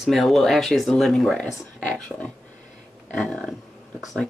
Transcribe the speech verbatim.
smell. Well, actually it's the lemongrass, actually. And looks like